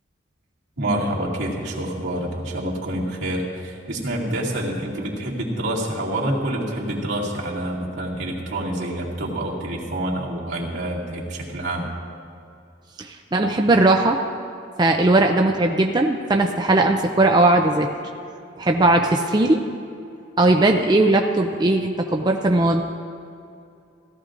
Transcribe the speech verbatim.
مرحبا، كيفك؟ شو أخبارك؟ إن شاء الله تكوني بخير. اسمعي، بدي أسألك، أنت بتحبي الدراسة على ورق ولا بتحبي الدراسة على مثلا إلكتروني زي لابتوب أو تليفون أو آيباد هيك بشكل عام؟ لا، انا بحب الراحه. فالورق ده متعب جدا، فانا استحاله امسك ورقه واقعد اذاكر. بحب اقعد في سريري، ايباد ايه ولابتوب ايه، تكبرت الموضوع.